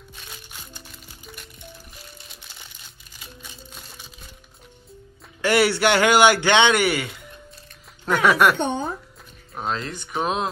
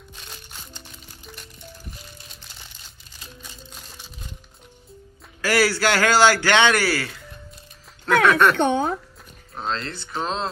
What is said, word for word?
Hey, he's got hair like Daddy. That's cool. Oh, he's cool.